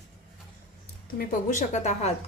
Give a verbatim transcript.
तुम्ही बघू शकत आहात